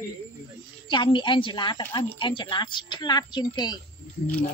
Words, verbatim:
จานมีแอนเจล่าแต่ว่ามีแอนเจล่าฉลาดจริงเก